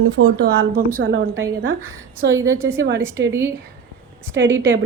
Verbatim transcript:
Photo albums అలా ఉంటాయి కదా. సో ఇది వచ్చేసి వాడి స్టడీ స్టడీ టేబుల్